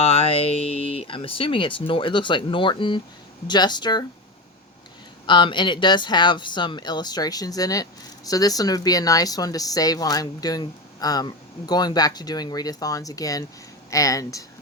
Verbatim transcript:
I, I'm assuming it's, Nor it looks like Norton Juster. Um, and it does have some illustrations in it. So this one would be a nice one to save when I'm doing, um, going back to doing readathons again. And